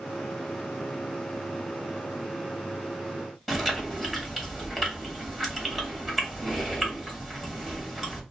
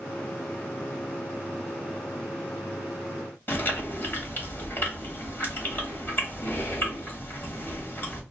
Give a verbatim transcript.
(no speech)